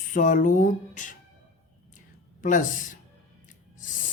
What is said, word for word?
solute plus